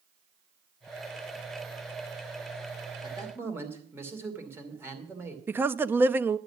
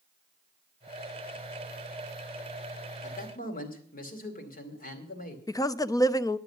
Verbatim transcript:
At that moment, Missus Hoopington and the maid Because the living